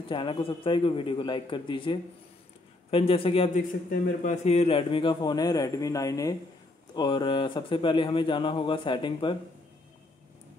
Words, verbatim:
Channel को subscribe कर video को लाइक कर दीजिए। फ्रेंड जैसा कि आप देख सकते हैं मेरे पास ये रेडमी का फ़ोन है, रेडमी नाइन ए। और सबसे पहले हमें जाना होगा सेटिंग पर।